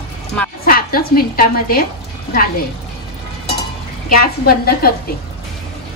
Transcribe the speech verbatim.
सातच मिनिटामध्ये झाले. गॅस बंद करते.